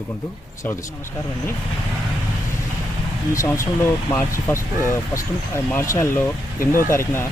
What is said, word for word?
నమస్కారం అండి. ఈ సంవత్సరంలో మార్చి ఫస్ట్ ఫస్ట్ మార్చి నెలలో ఎనిమిదవ తారీఖున